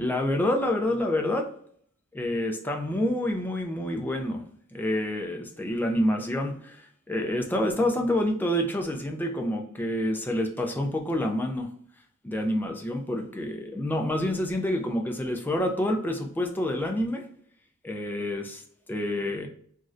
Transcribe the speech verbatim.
La verdad, la verdad, la verdad, eh, está muy, muy, muy bueno. Eh, este, y la animación eh, está, está bastante bonito. De hecho, se siente como que se les pasó un poco la mano de animación porque, no, más bien se siente que como que se les fue ahora todo el presupuesto del anime. Este,